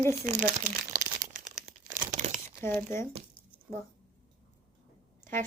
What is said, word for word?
Şimdi siz bakın. Şu kağıdı bu. Ters